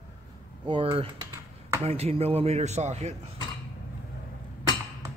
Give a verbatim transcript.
or nineteen millimeter socket.